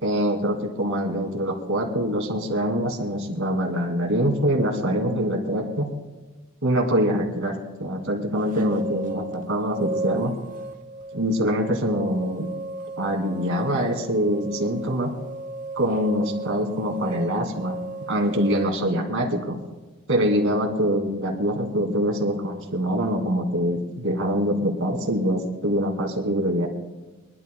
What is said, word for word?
Eh, creo que como entre los cuatro y los once años se necesitaba la laringe, la faringe y la tráquea, y no podía respirar. O sea, prácticamente me quedé atrapado asfixiado, y solamente se me aliviaba ese síntoma con sprays como para el asma, aunque yo no soy asmático, pero ayudaba a que las vías respiratorias se descongestionaran o como que dejaran de apretarse y ya tuve una fase libre de aire.